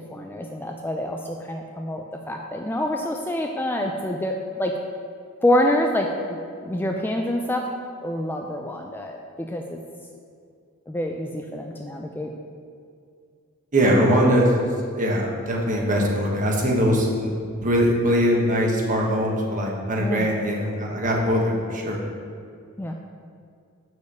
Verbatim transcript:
foreigners, and that's why they also kind of promote the fact that, you know, we're so safe. Uh, it's like, like foreigners, like Europeans and stuff, love Rwanda because it's very easy for them to navigate. Yeah, Rwanda is, yeah, definitely investing on it. I seen those really, really nice smart homes for like hundred Yeah, grand. Yeah, I, I gotta go there for sure. yeah.